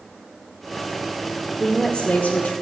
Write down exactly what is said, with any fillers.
Three minutes later.